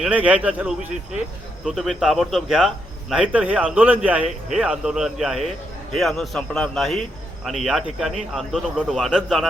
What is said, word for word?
निर्णय घ्यायचा असेल ओबीसीशी तो तुम्ही ताबडतोब घ्या, नाहीतर हे आंदोलन जे आहे हे आंदोलन जे आहे हे आंदोलन संपणार नाही आणि या ठिकाणी आंदोलन उलट वाढत जाणार.